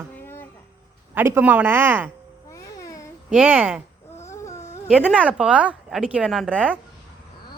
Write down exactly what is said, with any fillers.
அடிப்போமா அவனை? ஏன் எதனாலப்பா அடிக்க வேணான்ற?